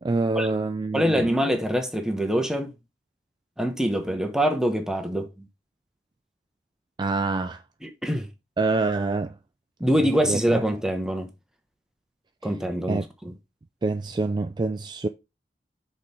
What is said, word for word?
Qual qual è Ehm, l'animale terrestre più veloce? Antilope, leopardo, ghepardo. ah, eh, Due di questi se la leopardo. contengono. Contendono, Eh, scusa. penso, no- penso.